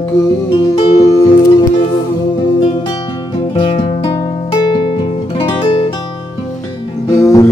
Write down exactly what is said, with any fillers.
good.